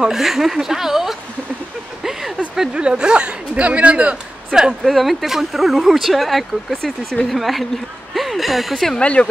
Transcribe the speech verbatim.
Ciao! Aspetta Giulia, però devo camminando dire, sei completamente contro luce, ecco, così ti si vede meglio, eh, così è meglio.